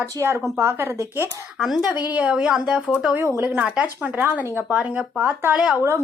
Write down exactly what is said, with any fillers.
காட்சியாக இருக்கும் பார்க்குறதுக்கே. அந்த வீடியோவையும் அந்த ஃபோட்டோவையும் உங்களுக்கு நான் அட்டாச் பண்ணுறேன், அதை நீங்கள் பாருங்கள். பார்த்தாலே அவ்வளோ